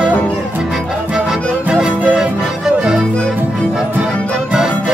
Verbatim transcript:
(no speech)